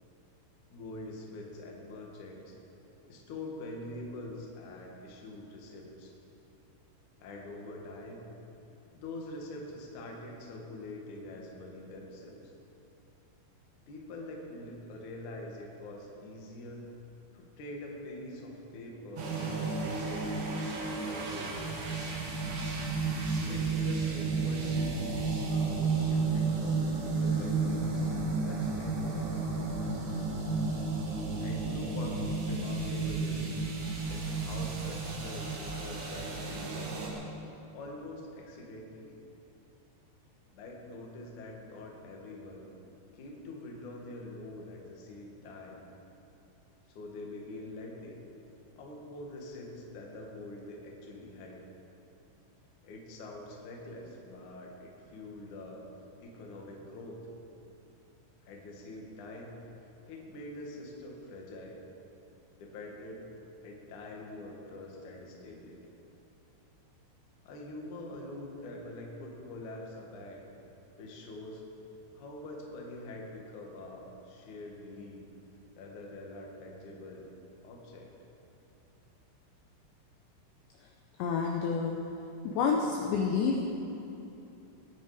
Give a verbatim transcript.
Gold smiths and merchants stored valuables and issued receipts. And over time, those receipts started circulating as money themselves. People like li- realized it was easier to trade a piece of paper than trading gold. Making us think question how we started the values as paper. And you know what was remarkable is that how such gold was actually almost accidentally. Like notice that not everyone came to withdraw their loan at the same time. So they began lending out more receipts than the gold they actually had. It sounds reckless, but it fueled the economic growth. At the same time, it made the system fragile, dependent entirely on trust and stability. A humor alone can, like, could collapse a bank, which shows how much money had become a shared belief rather than a tangible object. And uh, once belief